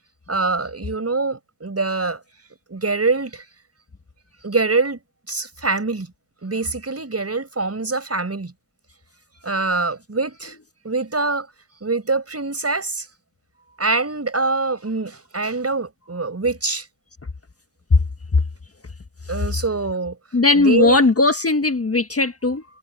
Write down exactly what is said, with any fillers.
Uh, you know, the Geralt Geralt's family. Basically, Geralt forms a family uh, with with a with a princess and a and a witch. Uh, so Then they what goes in the Witcher two?